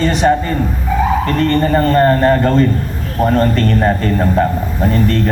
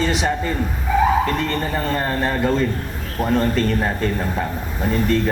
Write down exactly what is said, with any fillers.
Isa sa atin, piliin na lang uh, na gawin kung ano ang tingin natin ng tama. Manindigan